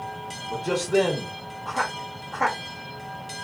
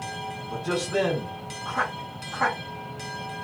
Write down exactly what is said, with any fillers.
But just then, crack, crack,